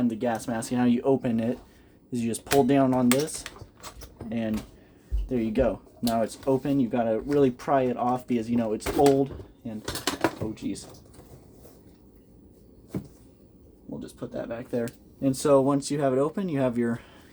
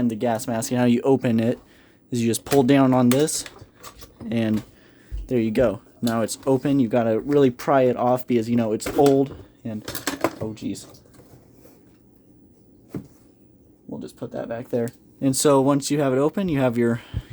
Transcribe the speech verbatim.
the gas mask. And how you open it is you just pull down on this, and there you go. Now it's open. You've got to really pry it off because, you know, it's old. And, oh geez. We'll just put that back there. And so once you have it open, you have your